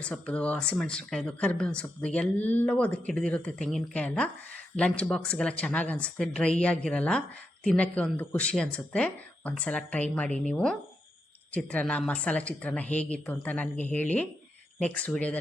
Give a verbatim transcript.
ಸೊಪ್ಪು, ಹಸಿಮೆಣ್ಸಿನ್ಕಾಯ್ದು, ಕರಿಬೇವಿನ ಸೊಪ್ಪು ಎಲ್ಲವೂ ಅದಕ್ಕೆ ಹಿಡಿದಿರುತ್ತೆ. ತೆಂಗಿನಕಾಯಿ ಎಲ್ಲ ಲಂಚ್ ಬಾಕ್ಸ್ಗೆಲ್ಲ ಚೆನ್ನಾಗಿ ಅನಿಸುತ್ತೆ, ಡ್ರೈ ಆಗಿರಲ್ಲ, ತಿನ್ನೋಕ್ಕೆ ಒಂದು ಖುಷಿ ಅನಿಸುತ್ತೆ. ಒಂದು ಸಲ ಟ್ರೈ ಮಾಡಿ ನೀವು. ಚಿತ್ರಾನ್ನ, ಮಸಾಲ ಚಿತ್ರಾನ್ನ ಹೇಗಿತ್ತು ಅಂತ ನನಗೆ ಹೇಳಿ. ನೆಕ್ಸ್ಟ್ ವೀಡಿಯೋದಲ್ಲಿ